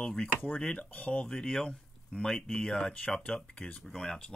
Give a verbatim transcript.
recorded haul video might be uh, chopped up because we're going out to